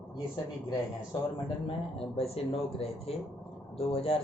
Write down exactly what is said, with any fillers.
ये सभी ग्रह हैं। सौर मंडल में वैसे नौ ग्रह थे। दो हज़ार